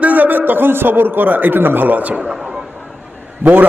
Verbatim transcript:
যাবে তখন সবর করা, এটা না ভালো আচরণ। বউরা